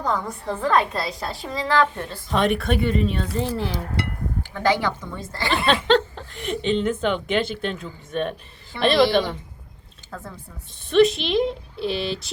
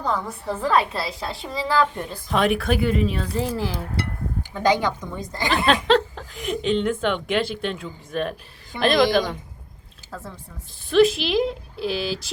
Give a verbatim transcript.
Tabağımız hazır arkadaşlar. Şimdi ne yapıyoruz? Harika görünüyor Zeynep. Ben yaptım o yüzden. Eline sağlık. Gerçekten çok güzel. Şimdi, hadi bakalım. Hazır mısınız? Sushi, e,